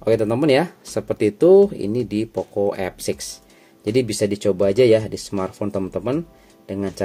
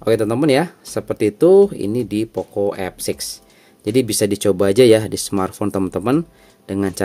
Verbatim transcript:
Oke teman-teman ya, seperti itu ini di Poco F enam. Jadi bisa dicoba aja ya di smartphone teman-teman dengan cara